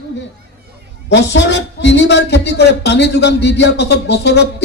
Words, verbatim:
বছৰত তিনিবাৰ খেতি কৰে, পানী যোগান দি দিয়াৰ পাছত বছৰত